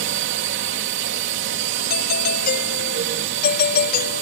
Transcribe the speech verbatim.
(no speech)